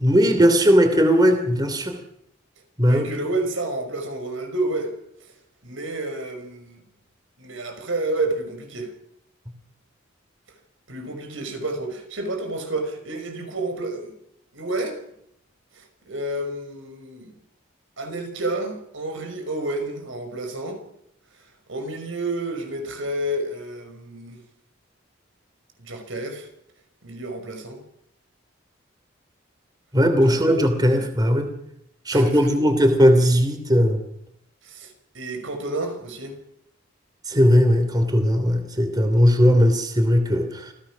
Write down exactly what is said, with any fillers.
Oui, bien sûr, Michael Owen, bien sûr. Bah oui. Michael Owen, ça, en remplaçant Ronaldo, ouais. Mais, euh, mais après, ouais, plus compliqué. Plus compliqué, je sais pas trop. Je sais pas, t'en penses quoi? Et, et du coup, rempla... Ouais. Euh, Anelka, Henry, Owen en remplaçant. En milieu, je mettrais euh, Djorkaeff, milieu remplaçant. Ouais, bon choix, Djorkaeff, bah oui. Champion du monde quatre-vingt-dix-huit, euh, Et Cantona aussi. c'est vrai, ouais, Cantona, ouais, c'était un bon joueur, même si c'est vrai que